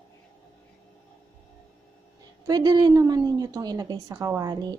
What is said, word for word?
Pwede rin naman ninyo itong ilagay sa kawali.